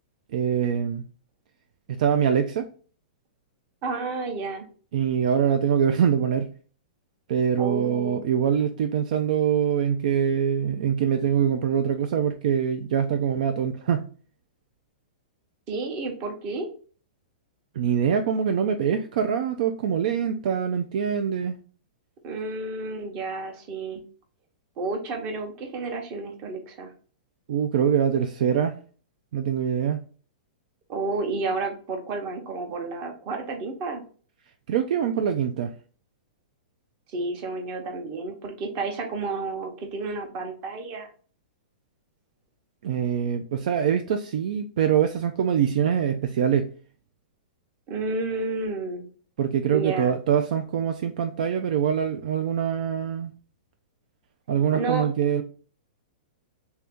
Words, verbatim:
Eh, Estaba mi Alexa Ah, ya. y ahora la tengo que ver dónde poner. Pero Oh, igual estoy pensando en que, en que me tengo que comprar otra cosa porque ya está como media tonta. sí, ¿y por qué? Ni idea, como que no me pesca rato, es como lenta, no entiende. Mm, ya, sí. Pucha, pero ¿qué generación es tu Alexa? Uh, creo que la tercera, no tengo idea. Oh, ¿y ahora por cuál van? ¿Como por la cuarta, quinta? Creo que van por la quinta. Sí, según yo también, porque está esa como que tiene una pantalla. Eh, o sea, he visto sí, pero esas son como ediciones especiales. Mmm, Porque creo que ya. todas, todas son como sin pantalla, pero igual al- algunas, algunas como No, que...